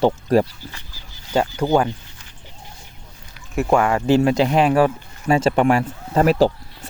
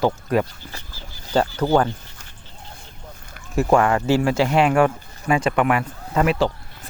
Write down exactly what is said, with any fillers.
ตกเกือบจะทุกวันคือกว่าดินมันจะแห้งก็น่าจะประมาณถ้าไม่ตก